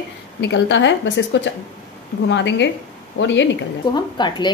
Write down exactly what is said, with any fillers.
निकलता है, बस इसको घुमा देंगे और ये निकल जाए। तो हम काट लेंगे।